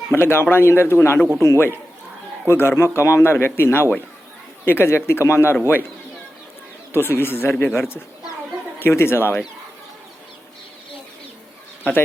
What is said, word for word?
મતલબ ગામડાની અંદર જો નાનું કુટુંબ હોય, કોઈ ઘરમાં કમાવનાર વ્યક્તિ ના હોય, એક જ વ્યક્તિ કમાવનાર હોય તો શું વીસ હજાર રૂપિયા ઘર કેવી રીતે ચલાવે?